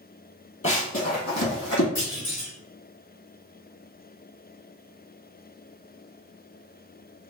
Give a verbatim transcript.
(no speech)